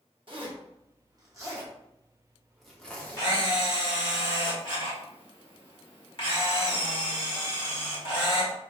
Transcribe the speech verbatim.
(no speech)